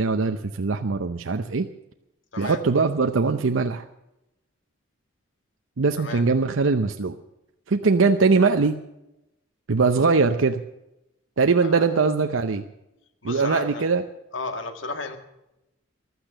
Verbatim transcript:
وده الفلفل الاحمر ومش عارف ايه، تمام. بيحطوا بقى في برطمان فيه ملح، ده اسمه تمام. بتنجان مخلل مسلوق. في بتنجان تاني مقلي بيبقى صغير كده، تقريبا ده اللي انت قصدك عليه، بص بيبقى انا مقلي كده. اه انا بصراحه يعني